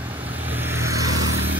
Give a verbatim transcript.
(no speech)